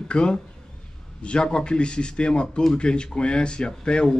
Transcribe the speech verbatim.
já com aquele sistema todo que a gente conhece até o